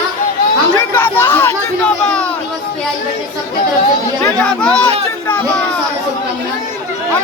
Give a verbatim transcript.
जिंदाबाद जिंदाबाद दिवस पे आज बच्चे सबके तरफ से जिंदाबाद जिंदाबाद